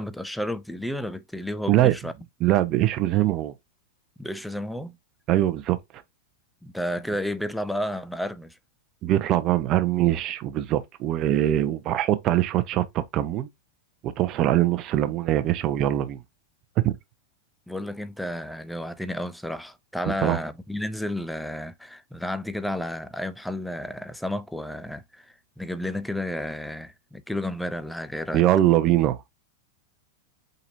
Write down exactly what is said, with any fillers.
بتقشره بتقليه ولا بتقليه وهو لا بقشره؟ لا، بقشره زي ما هو. بقشره زي ما هو. ايوه بالظبط. ده كده ايه بيطلع بقى مقرمش؟ بيطلع بقى مقرمش وبالظبط، و- وبحط عليه شويه شطه بكمون، وتعصر عليه نص ليمونه يا باشا، ويلا بينا. بقول لك انت جوعتني قوي بصراحة. تعالى بصراحه. نيجي ننزل آه، نعدي كده على اي محل آه، سمك ونجيب لنا كده آه، كيلو جمبري ولا حاجة، ايه رأيك؟ يلا بينا.